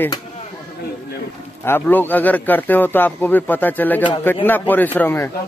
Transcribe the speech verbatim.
आप लोग अगर करते हो तो आपको भी पता चलेगा कितना परिश्रम है।